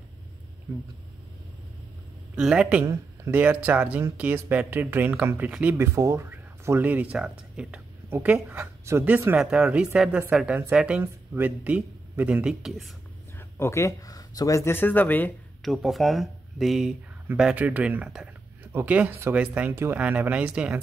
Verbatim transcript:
letting their charging case battery drain completely before fully recharge it. Okay, so this method reset the certain settings with the within the case. Okay, so guys, this is the way to perform the battery drain method. Okay, so guys, thank you and have a nice day. And